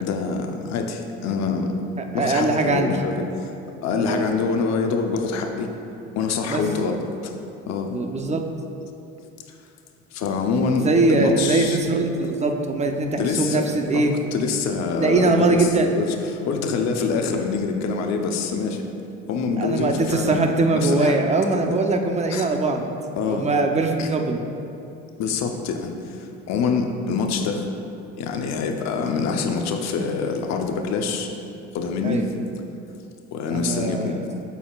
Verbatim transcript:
ده عادي، انا ما- باخد اقل حاجه حقي. عندي. اقل حاجه عنده وانا يا دوبك باخد حقي، وانا صح وانت بس غلط. اه. ب- بالظبط. فعموما زي زي الماتش. اساس رونالدو بالظبط، هما الاثنين كنت تحسهم نفس لسه اه كنت الايه، لسه لاقيين على بعض جدا. قلت خليها في الاخر نيجي نتكلم عليه، بس ماشي. هم انا ما متجوزين في قدرتش الصراحه فعلا اكتبها نفس الحاجه. جوايا، اه ما انا بقول لك هما لاقيين على بعض. اه هما بيرفكت كابل. بالظبط يعني. عموما الماتش ده يعني هيبقى من احسن الماتشات في العرض، باكلاش خدها مني، ايوه. وانا انا مستنيكم.